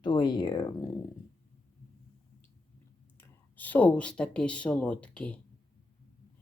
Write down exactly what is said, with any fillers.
той соус такий солодкий.